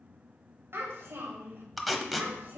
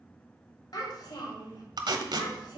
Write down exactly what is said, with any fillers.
Upset. Upset.